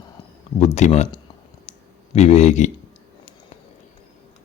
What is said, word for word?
ബുദ്ധിമാൻ, വിവേകി.